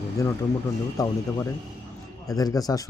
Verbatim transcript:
যে Notre motor নেব তাও নিতে পারেন। এদের কাছে আসলে